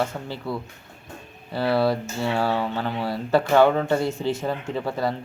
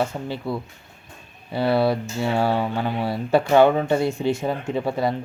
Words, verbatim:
అసలు మీకు మనము ఎంత క్రౌడ్ ఉంటుంది శ్రీశైలం తిరుపతిలో